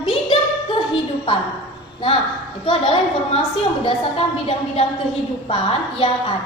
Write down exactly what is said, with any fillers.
bidang kehidupan. Nah, itu adalah informasi yang berdasarkan bidang-bidang kehidupan yang ada